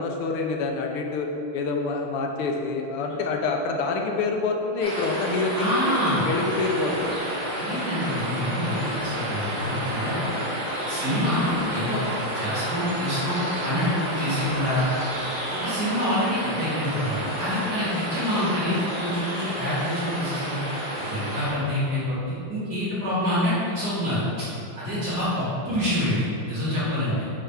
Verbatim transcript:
స్టోరీని దాన్ని అటు ఇటు ఏదో మా మార్చేసి అంటే అటు అక్కడ దానికి పేరు పోతుంది. ఇక్కడ ఉన్న హీరోకి వీళ్ళకి పేరు పోతుంది. సినిమా ఏదో చేస్తాం తీసుకో అని తీసుకున్నా సినిమా ఆల్రెడీ కట్టేయలేదు. అది మనకి నిజంగా ఇంకా అయిపోతుంది. ఇంకేంటి ప్రాబ్లం అంటే ఫిక్స్ అవుతున్నారు. అదే చాలా తప్పు విషయం. నిజం చెప్పాలంటే